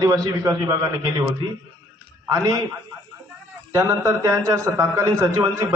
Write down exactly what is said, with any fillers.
आदिवासी विकास विभागाने केली होती आणि त्यानंतर त्यांच्या तत्कालीन सचिवांची